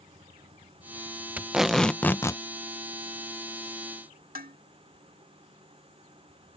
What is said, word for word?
(no speech)